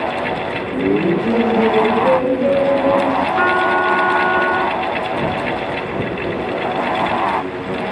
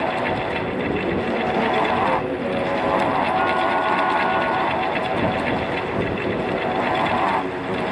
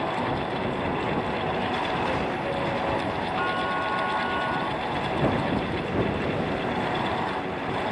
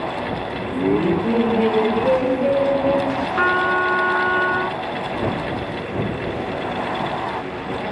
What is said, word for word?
(no speech)